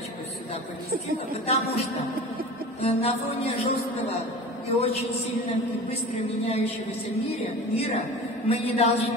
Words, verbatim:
сюда поместила, потому что на фоне жесткого и очень сильно и быстро меняющегося мира, мира мы не должны